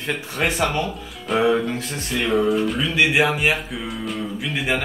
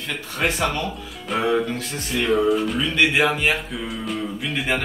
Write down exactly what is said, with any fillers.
Faites récemment, euh, donc ça c'est euh, l'une des dernières que l'une des dernières